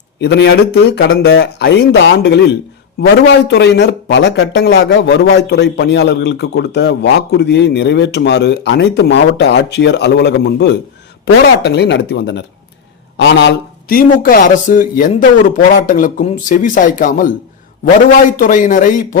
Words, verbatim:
இதனை அடுத்து கடந்த ஐந்து ஆண்டுகளில் வருவாய்த்துறையினர் பல கட்டங்களாக வருவாய்த்துறை பணியாளர்களுக்கு கொடுத்த வாக்குறுதியை நிறைவேற்றுமாறு அனைத்து மாவட்ட ஆட்சியர் அலுவலகம் முன்பு போராட்டங்களை நடத்தி வந்தனர். ஆனால் திமுக அரசு எந்த ஒரு போராட்டங்களுக்கும் செவி சாய்க்காமல் வருவாய்த்துறையினரை